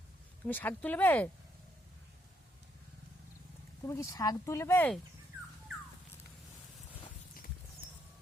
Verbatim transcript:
তুমি শাক তুলবে? তুমি কি শাক তুলবে?